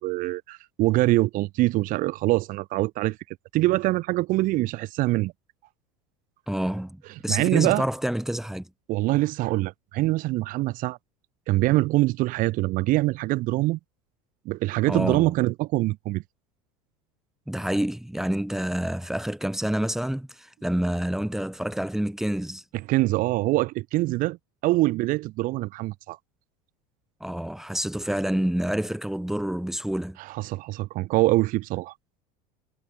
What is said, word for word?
وجري وتنطيط ومش عارف، خلاص انا اتعودت عليك في كده. هتيجي بقى تعمل حاجه كوميدي مش هحسها منك. اه، بس مع في ان ناس بقى، بتعرف تعمل كذا حاجة. والله لسه هقول لك، مع ان مثلا محمد سعد كان بيعمل كوميدي طول حياته، لما جه يعمل حاجات دراما، ب- الحاجات الدراما اه، كانت اقوى من الكوميدي. ده حقيقي. يعني انت في اخر كام سنة مثلا، لما لو انت اتفرجت على فيلم الكنز. الكنز، اه هو الكنز ده اول بدايه الدراما لمحمد سعد. اه، حسيته فعلا عرف يركب الدور بسهولة. حصل حصل كان قوي قوي فيه بصراحه.